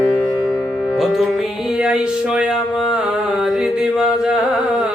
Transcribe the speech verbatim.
ও তুমি আইসো আমার দিমাজা